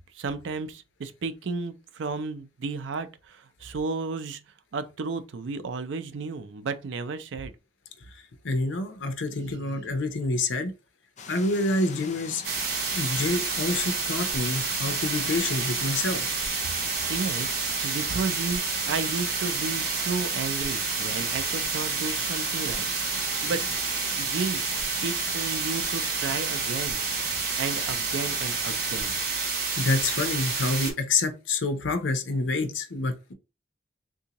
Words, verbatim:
Sometimes speaking from the heart shows a truth we always knew but never said. And you know, after thinking about everything we said, I realized gym is gym also taught me how to be patient with myself. Yes, because you, I used to be so angry when I could not do something right. But gym teaches you to try again and again and again. That's funny how we accept so progress in weights, but